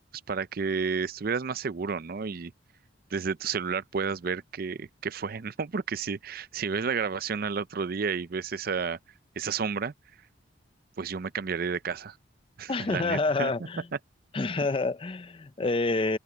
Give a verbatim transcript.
pues para que estuvieras más seguro, ¿no? Y desde tu celular puedas ver qué, qué fue, ¿no? Porque si, si ves la grabación al otro día y ves esa, esa sombra, pues yo me cambiaré de casa, la neta. Eh,